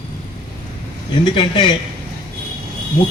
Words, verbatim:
ఎందుకంటే